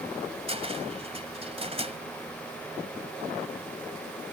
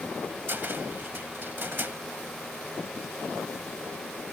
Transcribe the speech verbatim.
(no speech)